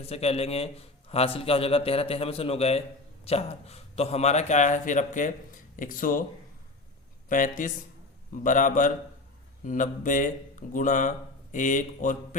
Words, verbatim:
से कह लेंगे, हासिल क्या हो जाएगा, तेरह तेरह में से नौ गए चार, तो हमारा क्या आया है फिर आपके एक सौ पैंतीस बराबर नब्बे गुणा एक और